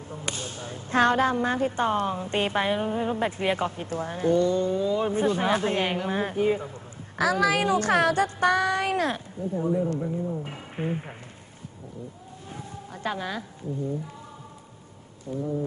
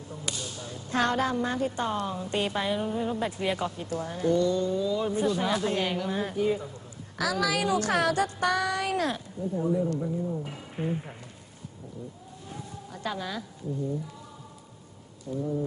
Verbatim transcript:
เท้าดำมากพี่ตองตีไปไม่รู้แบคทีเรียเกาะกี่ตัวแล้วเนี่ยโอ้ยไม่ดูเท้าตัวเองนะเมื่อกี้อะไรหนูขาวจะตายน่ะไม่แถวเดินลงไปนี่มั้งเอาจับนะ